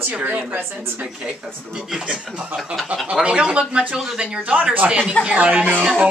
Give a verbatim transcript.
It's your real present. The big cake, that's the real present. They don't look much older than your daughter standing here. I know.